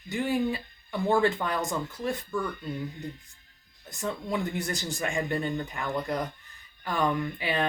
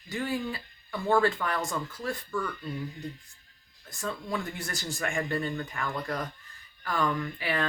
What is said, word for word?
doing a Morbid Files on Cliff Burton, the, some, one of the musicians that had been in Metallica, um, and